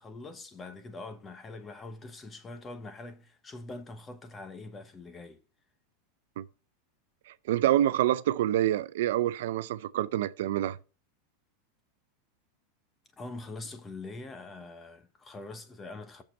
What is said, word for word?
خلص بعد كده اقعد مع حالك بقى، حاول تفصل شويه تقعد مع حالك، شوف بقى انت مخطط على ايه بقى في اللي جاي. طب انت اول ما خلصت كلية ايه اول حاجة مثلا فكرت انك تعملها؟ اول ما خلصت كليه، آه، خلصت انا